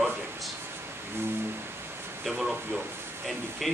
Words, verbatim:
projects. You develop your indicator